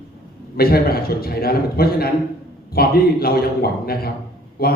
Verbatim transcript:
ไม่ใช่ประชาชนใช้ได้แล้วเพราะฉะนั้นความที่เรายังหวังนะครับว่า